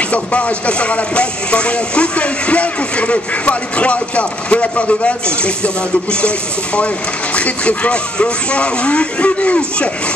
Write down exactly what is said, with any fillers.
sort pas, H K sort à la place, il va envoyer un coup de gueule bien confirmé par les trois A K de la part d'Evans. On confirme un de coups de gueule qui sont quand même très très forts. Le point où finish